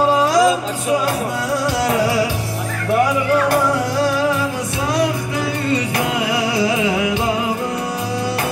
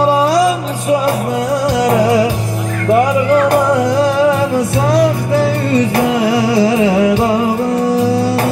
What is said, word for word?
غرام şoföre, dar غرام saxta yüzlere.